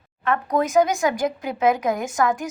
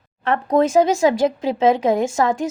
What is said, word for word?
आप कोई सा भी सब्जेक्ट प्रिपेयर करें, साथ ही